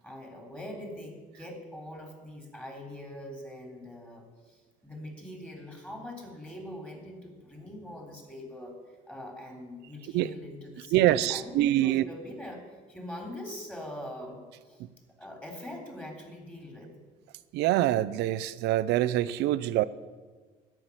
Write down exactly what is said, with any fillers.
I, where did they get all of these ideas and uh, the material? How much of labor went into bringing all this labor uh, and Ye- material into the city? I yes, think it would the have been a humongous uh, uh, affair to actually deal with. yeah, there's the, there is a huge lot.